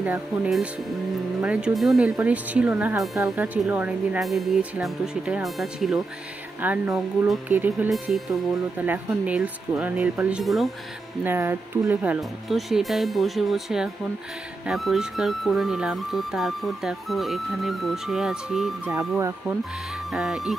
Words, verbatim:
দেখো নেলস মানে যদিও নেল পালিশ ছিল না, হালকা হালকা ছিল, অনেকদিন আগে দিয়েছিলাম তো সেটাই হালকা ছিল। আর নখগুলো কেটে ফেলেছি, তো বললো তাহলে এখন নেলস নেল পালিশগুলো তুলে ফেলো। তো সেটাই বসে বসে এখন পরিষ্কার করে নিলাম। তো তারপর দেখো এখানে বসে আছি, যাব এখন